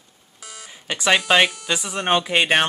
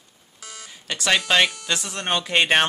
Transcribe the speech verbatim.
Excitebike, this is an okay download.